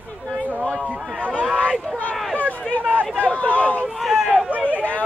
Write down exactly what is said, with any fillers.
That's all right, keep the ball.